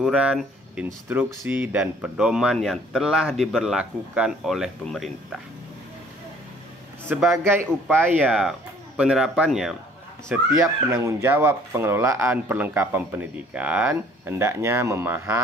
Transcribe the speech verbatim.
aturan, instruksi, dan pedoman yang telah diberlakukan oleh pemerintah. Sebagai upaya penerapannya, setiap penanggung jawab pengelolaan perlengkapan pendidikan hendaknya memahami